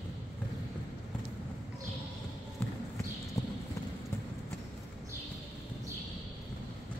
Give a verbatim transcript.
(no speech)